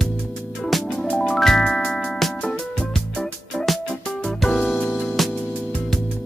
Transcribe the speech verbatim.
(no speech)